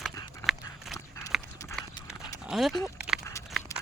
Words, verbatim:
Ada tengok.